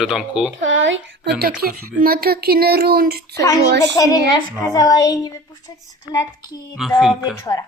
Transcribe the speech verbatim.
do domku. Tutaj ma takie, ma takie na rączce. Pani weterynarz no. kazała jej nie wypuszczać z klatki no do chwilkę. wieczora.